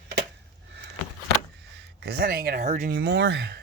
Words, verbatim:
Because that ain't going to hurt anymore.